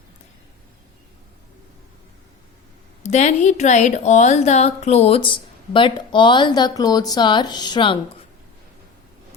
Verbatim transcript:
Then he tried all the clothes, but all the clothes are shrunk.